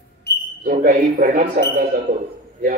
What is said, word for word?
जो काही परिणाम साधला जातो या